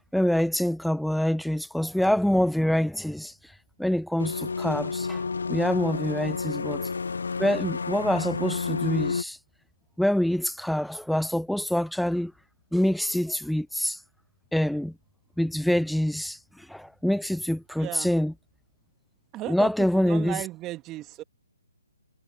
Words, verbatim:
when we are eating carbohydrates, because we have more varieties when it comes to carbs. We have more varieties, but when, what we are supposed to do is when we eat carbs, we are supposed to actually mix it with um with veggies, mix it with Yeah. protein. A lot of Not people even in don't this like veggies. So